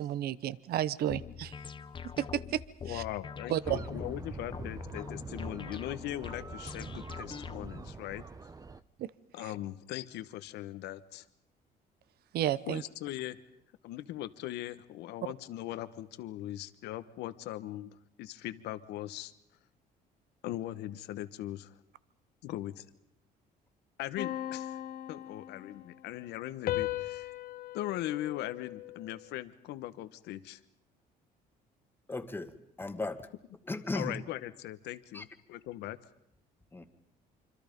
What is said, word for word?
testimony again. How is going? Wow, thank you. I'm waiting for that testimony. You know, here we like to share good testimonies, right? Um, thank you for sharing that. Yeah, thank you. Toye? I'm looking for Toye. I want to know what happened to his job, what um his feedback was, and what he decided to go with. Irene, oh Irene, Irene, Irene, Irene. Don't run away, Irene. I'm your friend. Come back up stage. Okay, I'm back. All right, go ahead, sir. Thank you. Welcome back. Mm.